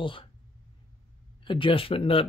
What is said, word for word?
adjustment nut